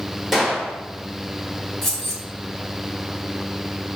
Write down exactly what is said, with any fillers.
(no speech)